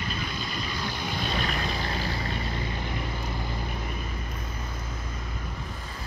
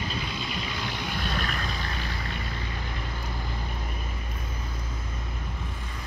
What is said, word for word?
(no speech)